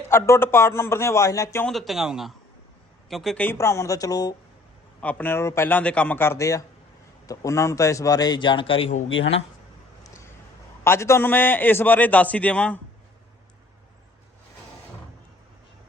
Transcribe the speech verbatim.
ਅੱਡੋ ਅੱਡ part number ਦੀਆਂ ਵਾਸ਼ਲਾਂ ਕਿਉਂ ਦਿੱਤੀਆਂ ਹੋਈਆਂ? ਕਿਉਂਕਿ ਕਈ ਭਰਾਵਾਂ ਦਾ ਚਲੋ ਆਪਣੇ ਨਾਲੋਂ ਪਹਿਲਾਂ ਦੇ ਕੰਮ ਕਰਦੇ ਆ ਤਾਂ ਉਹਨਾਂ ਨੂੰ ਤਾਂ ਇਸ ਬਾਰੇ ਜਾਣਕਾਰੀ ਹੋਊਗੀ ਹੈ ਨਾ। ਅੱਜ ਤੁਹਾਨੂੰ ਮੈਂ ਇਸ ਬਾਰੇ ਦੱਸ ਹੀ ਦੇਵਾਂ।